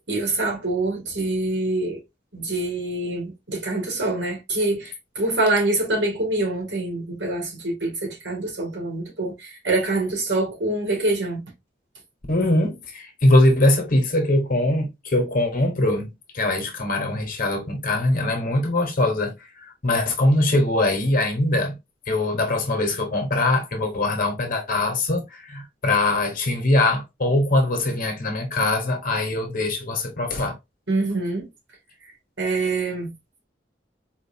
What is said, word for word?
e o sabor de de de carne do sol, né, que por falar nisso eu também comi ontem um pedaço de pizza de carne do sol, estava muito bom. Era carne do sol com requeijão. Uhum. Inclusive dessa pizza que eu com, que eu compro, que ela é de camarão recheada com carne, ela é muito gostosa. Mas como não chegou aí ainda, eu da próxima vez que eu comprar, eu vou guardar um pedaço pra te enviar. Ou quando você vier aqui na minha casa, aí eu deixo você provar. Uhum. É,